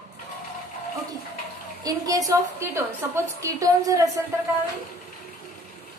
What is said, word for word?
Okay. In case of ketone, suppose ketone जर असेल तर काय होईल,